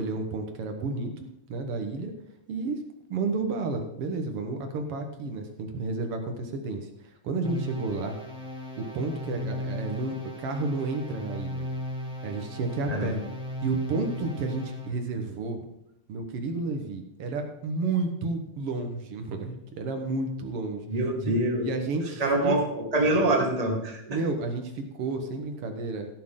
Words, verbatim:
escolheu um ponto que era bonito, né, da ilha e mandou bala. Beleza, vamos acampar aqui, né? Você tem que reservar com antecedência. Quando a gente chegou lá, o ponto que é, é, o carro não entra na ilha. A gente tinha que ir a pé. E o ponto que a gente reservou, meu querido Levi, era muito longe, moleque. Era muito longe. Meu Deus. E a gente... Os caras movem o caminho horas, então. Meu, a gente ficou, sem brincadeira,